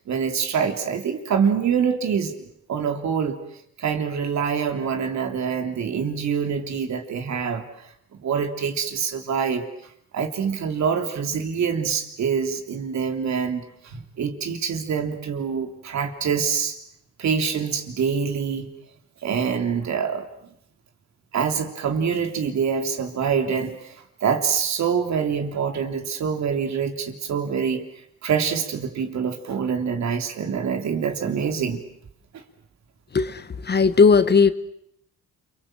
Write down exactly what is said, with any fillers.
when it strikes. I think communities on a whole kind of rely on one another and the ingenuity that they have, what it takes to survive. I think a lot of resilience is in them, and it teaches them to practice patience daily. And uh, as a community, they have survived, and that's so very important. It's so very rich. It's so very precious to the people of Poland and Iceland, and I think that's amazing. I do agree